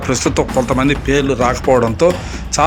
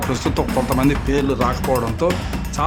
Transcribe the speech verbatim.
ప్రస్తుతం కొంతమంది పేర్లు రాకపోవడంతో